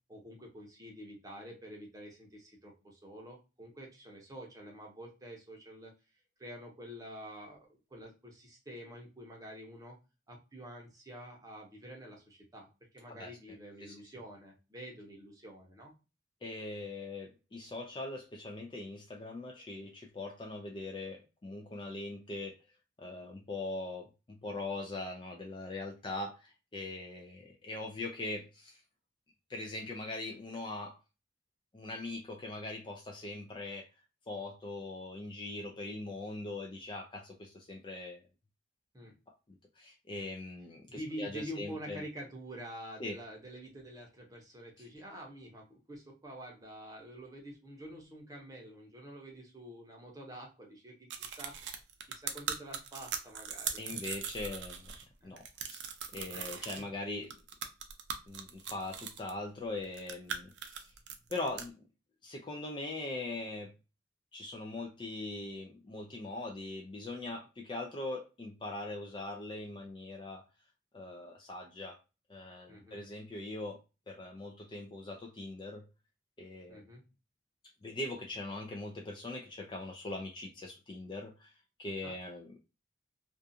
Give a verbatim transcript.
o comunque consigli di evitare per evitare di sentirsi troppo solo? Comunque ci sono i social, ma a volte i social creano quella quella quel sistema in cui magari uno ha più ansia a vivere nella società, perché Vabbè magari sì, vive sì, sì, sì. un'illusione, vede un'illusione, no? Ehm, i social, specialmente Instagram, ci ci portano a vedere comunque una lente, uhm, un po' un po' rosa, no, della realtà. Ehm, è ovvio che, per esempio, magari uno ha un amico che magari posta sempre foto in giro per il mondo e dice: "Ah cazzo, questo sempre Mh. appunto, ehm, questo Vivi viaggia vedi un po' una sempre." caricatura Sì. della delle vite delle altre persone e tu dici: "Ah mi ma q questo qua guarda lo lo vedi su un giorno su un cammello, un giorno lo vedi su una moto d'acqua", dici: "E chi chissà chissà quanto se la spassa magari". E invece Eh. no. Ehm, cioè magari, mhmm, fa tutt'altro, ehm, però, mhmm, secondo me ci sono molti molti modi, bisogna più che altro imparare a usarle in maniera, uhm, saggia. Ehm, per Mh-mh. esempio io per molto tempo ho usato Tinder e Mh-mh. vedevo che c'erano anche molte persone che cercavano solo amicizia su Tinder, Ah. che